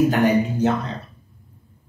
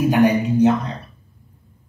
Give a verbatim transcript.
dans la lumière.